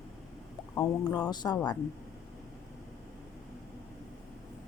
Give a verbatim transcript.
ของวงล้อสวรรค์